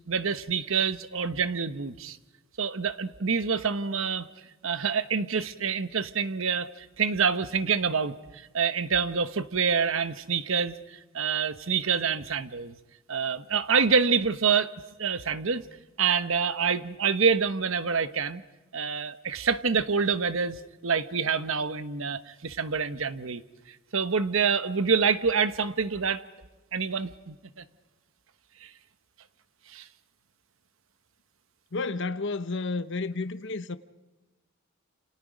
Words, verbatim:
whether sneakers or general boots. So the, these were some uh, uh, interest, interesting uh, things I was thinking about uh, in terms of footwear and sneakers, uh, sneakers and sandals. Uh, I generally prefer uh, sandals, and uh, I I wear them whenever I can, uh, except in the colder weathers like we have now in uh, December and January. So would uh, would you like to add something to that? Anyone? Well, that was uh, very beautifully sum-